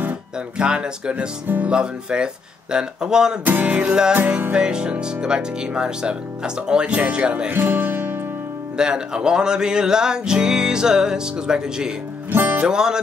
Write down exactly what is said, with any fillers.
then kindness, goodness, love, and faith. Then I wanna be like patience. Go back to E minor seven. That's the only change you gotta make. Then I wanna be like Jesus. Goes back to G. Don't wanna